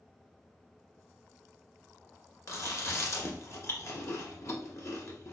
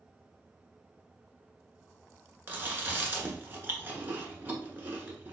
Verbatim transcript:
(no speech)